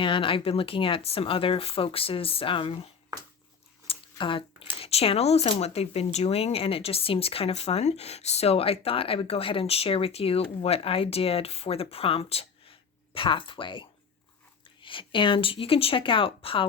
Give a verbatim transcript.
And I've been looking at some other folks' um, uh, channels and what they've been doing, and it just seems kind of fun. So I thought I would go ahead and share with you what I did for the prompt pathway. And you can check out Poly